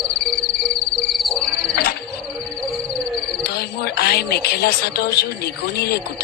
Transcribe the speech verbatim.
তই মোৰ আই মেখেলা চাদৰযোৰ নিগনিৰে গোটা